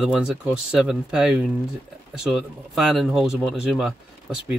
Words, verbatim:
The ones that cost seven pounds, so Fannin Halls of Montezuma must be